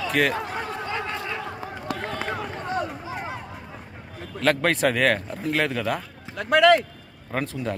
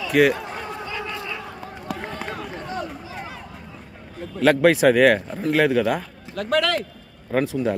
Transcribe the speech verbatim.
के leg by సదే run లేదు కదా లెగ్ బై రన్స్ ఉందా